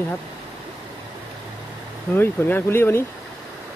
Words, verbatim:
ครับเฮ้ยผลงานคุณลี่วันนี้